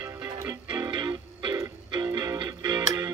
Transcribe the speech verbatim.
(no speech)